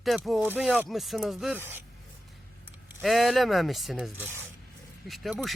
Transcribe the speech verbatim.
depo odun yapmışsınızdır. Eğlememişsinizdir. İşte bu